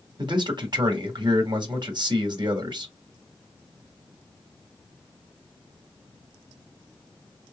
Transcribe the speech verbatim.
The district attorney appeared as much at sea as the others.